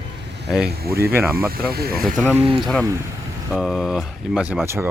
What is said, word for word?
에이, 우리 입에는 안 맞더라고요. 베트남 사람 어, 입맛에 맞춰가